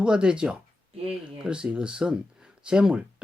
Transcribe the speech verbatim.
부가 되죠. 예, 예. 그래서 이것은 재물